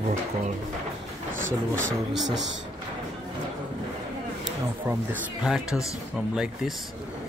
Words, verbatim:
work called silver services. Now from this platters, from like this,